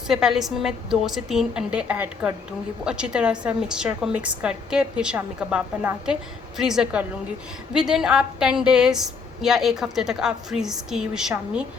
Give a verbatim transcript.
उससे पहले इसमें मैं दो से तीन अंडे ऐड कर दूँगी। वो अच्छी तरह से मिक्सचर को मिक्स करके फिर शामी कबाब बना के फ्रीज़र कर लूँगी। विद इन आप टेन डेज़ या एक हफ़्ते तक आप फ्रीज़ की हुई शामी